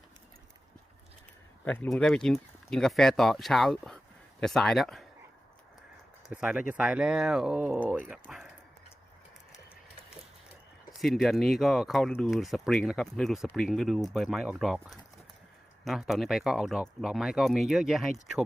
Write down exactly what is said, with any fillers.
ไปลุงได้ไปกินกินกาแฟต่อเช้าแต่สายแล้วจะสายแล้วจะสายแล้วโอ้ยครับสิ้นเดือนนี้ก็เข้าฤดูสปริงนะครับฤดูสปริงฤดูใบไม้ออกดอกเนาะตอนนี้ไปก็ออกดอกดอกไม้ก็มีเยอะแยะให้ชม